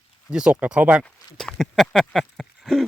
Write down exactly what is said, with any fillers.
ยี่สกกับเขาบ้าง